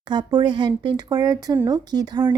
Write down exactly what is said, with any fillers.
কাপড়ে hand paint করার জন্য কী ধরনের